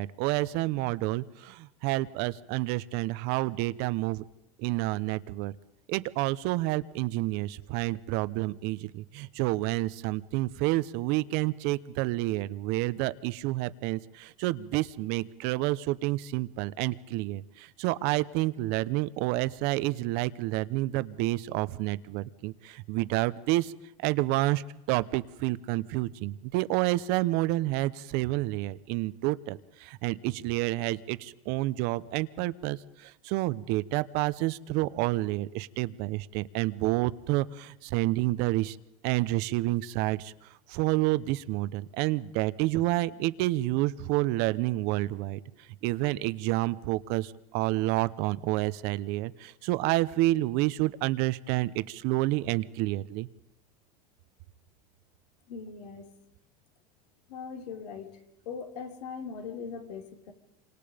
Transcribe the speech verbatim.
O S I model help us understand how data move in a network. It also help engineers find problem easily. So when something fails, we can check the layer where the issue happens. So this make troubleshooting simple and clear. So I think learning O S I is like learning the base of networking. Without this advanced topic feel confusing. The O S I model has seven layers in total, and each layer has its own job and purpose. So data passes through all layers step by step, and both uh, sending the re- and receiving sides follow this model, and that is why it is used for learning worldwide. Even exam focus a lot on O S I layer, so I feel we should understand it slowly and clearly. Yes, uh, you're right. O S I model is a basic